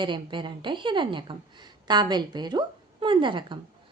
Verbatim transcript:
పేరేం పేరంటే హిరణ్యకం. తాబేలు పేరు మందరకం.